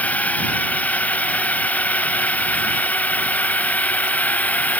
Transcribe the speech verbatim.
(no speech)